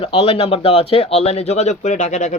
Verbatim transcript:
online number দেওয়া আছে, অনলাইনে যোগাযোগ করে ঢাকা ঢাকা